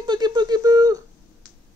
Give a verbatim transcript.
Boogie boogie boo.